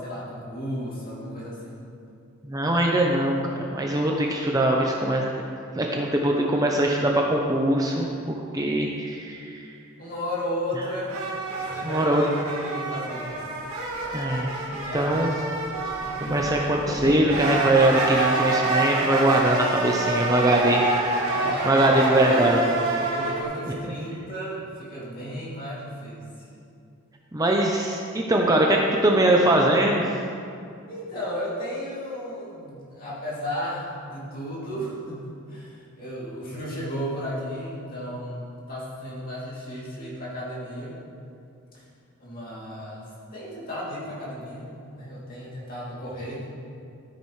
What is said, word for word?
sei lá, concurso, alguma coisa assim? Não, ainda não, cara. Mas eu vou ter que estudar, ver se começa. Daqui a um tempo eu vou ter que começar a estudar para concurso, porque Uma hora ou outra você uma vai hora ou outra. ter que fazer. É, então, começar enquanto cedo, que a gente vai adquirindo conhecimento, vai guardar na cabecinha, no H D, no H D de verdade. Depois dos trinta fica bem mais difícil. Mas, então, cara, o que é que tu também era fazendo? Então, eu tenho, apesar de tudo, eu- o frio chegou por aqui, então tá sendo mais difícil ir pra academia, mas tenho tentado ir pra academia, né? Eu tenho tentado correr.